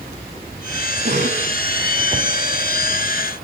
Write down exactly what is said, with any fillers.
(no speech)